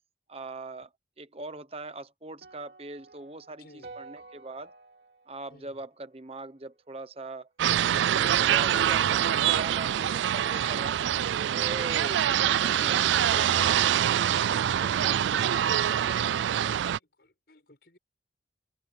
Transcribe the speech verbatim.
अ, एक और होता है स्पोर्ट्स का पेज, तो वो सारी चीज़ जी। पढ़ने के बाद आप जब हुँ। आपका दिमाग जब थोड़ा-सा आपको लग रहा है कि आपका मन हो रहा है आप कुछ पढ़ते समय, तो वो वो वो वो वो बिल्कुल, बिल्कुल क्योंकि